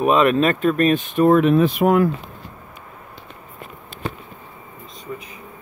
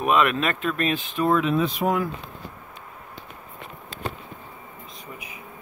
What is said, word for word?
A lot of nectar being stored in this one. Switch